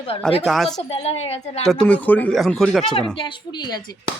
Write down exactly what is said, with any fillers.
আরে কাজ তো বেলা হয়ে গেছে, তো তুমি খড়ি এখন খড়ি কাটছো কেন? গ্যাস ফুরিয়ে গেছে।